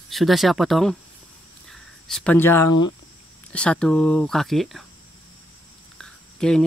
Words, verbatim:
Sudah saya potong sepanjang satu kaki. Oke, ini